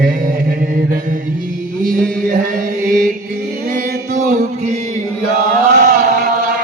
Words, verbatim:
रही है एक दुखिया